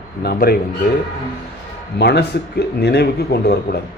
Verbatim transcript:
நபரை வந்து மனசுக்கு நினைவுக்கு கொண்டு வரக்கூடாது.